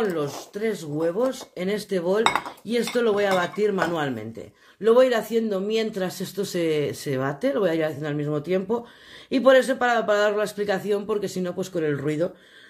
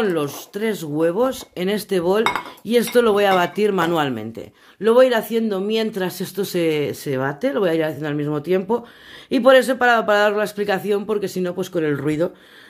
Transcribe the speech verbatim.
los tres huevos en este bol y esto lo voy a batir manualmente. Lo voy a ir haciendo mientras esto se, se bate, lo voy a ir haciendo al mismo tiempo y por eso he parado para dar la explicación porque si no pues con el ruido